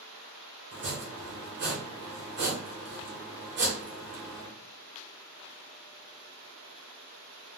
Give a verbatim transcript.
(no speech)